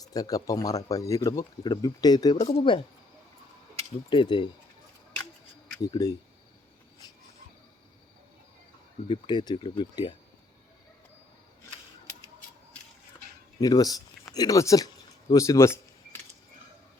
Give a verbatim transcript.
त्या गप्पा मारायला पाहिजे. इकडं बघ, इकडं बिबटे येते बरं का बाबा, बिबटे येते इकडे, बिबटे येतो इकडे, बिबट्या. नीट बस, नीट बस, चल व्यवस्थित बस.